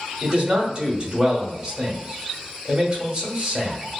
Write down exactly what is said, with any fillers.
It does not do to dwell on these things. It makes one so sad.